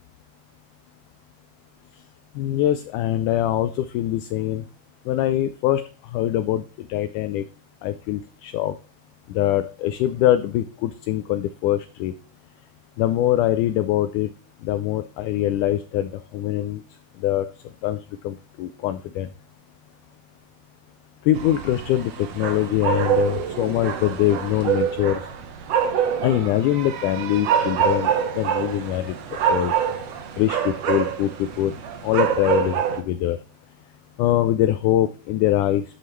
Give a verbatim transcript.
Yes, and I also feel the same. When I first heard about the Titanic, I feel shocked that a ship that big could sink on the first trip. The more I read about it, the more I realize that the humans that sometimes become too confident. People trusted the technology and uh, so much that they ignored nature. I imagine the families, children, the newly married couples, rich people, poor people, all are traveling together uh, with their hope in their eyes.